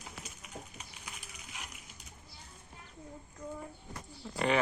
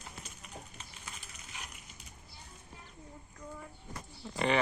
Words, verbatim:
เออ